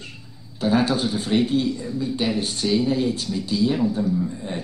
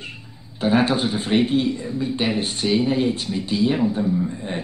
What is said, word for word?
Dann hat also der Fredi mit dieser Szene jetzt mit dir und dem äh,